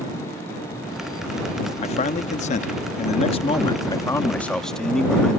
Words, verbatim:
I finally consented, and the next moment I found myself standing behind